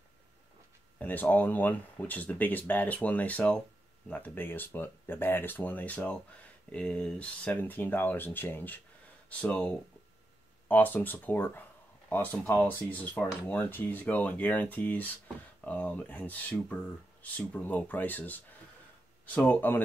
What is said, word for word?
and this all-in-one, which is the biggest, baddest one they sell. Not the biggest, but the baddest one they sell, is seventeen dollars and change. So awesome support, awesome policies as far as warranties go and guarantees, um, and super super low prices. So I'm gonna